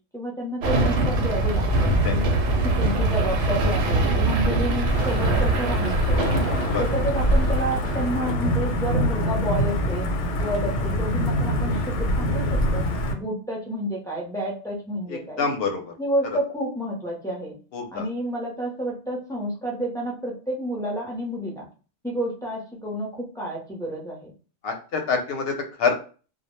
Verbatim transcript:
किंवा त्यांना ते संस्कार द्यावे लागतात, ही त्यांची जबाबदारी आहे किंवा मुलींसोबत कसं राहायचं. बरं. त्याच्यातच आपण त्याला त्यांना म्हणजे जर मुलगा बॉय असेल गर्ल असेल दोघींना पण आपण शिकवून सांगू शकतो. गुड टच म्हणजे काय, बॅड टच म्हणजे काय. एकदम बरोबर. ही गोष्ट खरंच खूप महत्वाची आहे. खूप जास्त. आणि मला तर असं वाटतं संस्कार देताना प्रत्येक मुलाला आणि मुलीला ही गोष्ट आज शिकवणं खूप काळाची गरज आहे. आजच्या तारखेमध्ये तर खर